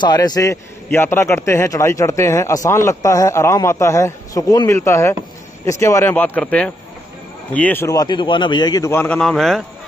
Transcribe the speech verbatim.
सहारे से यात्रा करते हैं, चढ़ाई चढ़ते हैं, आसान लगता है, आराम आता है, सुकून मिलता है, इसके बारे में बात करते हैं। ये शुरुआती दुकान है भैया की, दुकान का नाम है